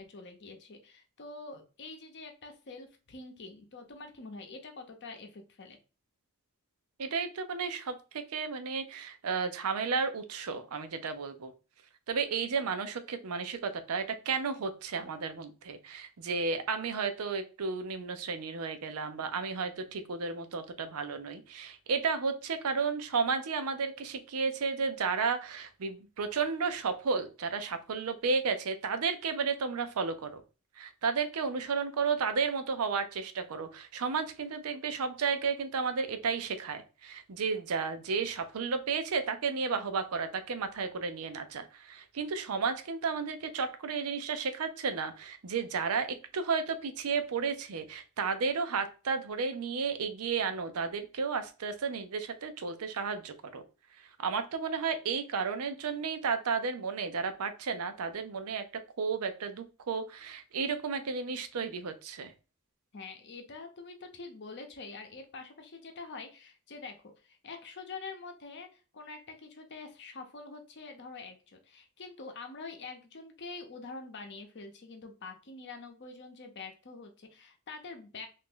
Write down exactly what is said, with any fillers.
চলে গিয়েছে। তো এই যে যে একটা সেলফ থিঙ্কিং, তো তোমার কি মনে হয় এটা কতটা এফেক্ট ফেলে? এটাই তো মানে সব থেকে মানে আহ, ঝামেলার উৎস আমি যেটা বলবো। তবে এই যে মানসিক মানসিকতাটা এটা কেন হচ্ছে আমাদের মধ্যে, যে আমি হয়তো একটু নিম্ন শ্রেণীর হয়ে গেলাম বা আমি হয়তো ঠিক ওদের মতো অতটা ভালো নই, এটা হচ্ছে কারণ সমাজই আমাদেরকে শিখিয়েছে যে যারা বি- প্রচণ্ড সফল, যারা সাফল্য পেয়ে গেছে তাদেরকে মানে তোমরা ফলো করো, তাদেরকে অনুসরণ করো, তাদের মতো হওয়ার চেষ্টা করো। সমাজ কিন্তু দেখবে সব জায়গায় কিন্তু আমাদের এটাই শেখায়, যে যা যে সাফল্য পেয়েছে তাকে নিয়ে বাহবা করা, তাকে মাথায় করে নিয়ে নাচা। কিন্তু সমাজ কিন্তু আমাদেরকে চট করে এই জিনিসটা শেখাচ্ছে না, যে যারা একটু হয়তো পিছিয়ে পড়েছে তাদেরও হাতটা ধরে নিয়ে এগিয়ে আনো, তাদেরকেও আস্তে আস্তে নিজেদের সাথে চলতে সাহায্য করো। আমার তো মনে হয় এই কারণের জন্যেই তা তাদের মনে, যারা পারছে না তাদের মনে একটা ক্ষোভ, একটা দুঃখ, এইরকম একটা জিনিস তৈরি হচ্ছে। হ্যাঁ, এটা তুমি তো ঠিক বলেছই। আর এর পাশাপাশি যেটা হয় যে দেখো, একশো জনের মধ্যে কোনো একটা কিছুতে সফল হচ্ছে ধরো একজন, কিন্তু আমরা ওই একজনকে উদাহরণ বানিয়ে ফেলছি, কিন্তু বাকি নিরানব্বই জন যে ব্যর্থ হচ্ছে তাদের